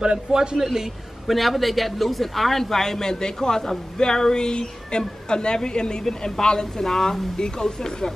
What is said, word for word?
But unfortunately, whenever they get loose in our environment, they cause a very, a very uneven imbalance in our ecosystem.